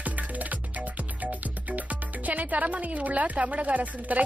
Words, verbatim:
சென்னை தரமணியில் உள்ள தமிழக அரசின் திரை